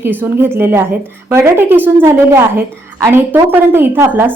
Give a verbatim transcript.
किसून घेतलेले आहेत, बटाटे किसून झालेले आहेत आणि तोपर्यंत इथं आपला